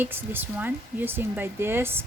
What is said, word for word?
Fix this one using by this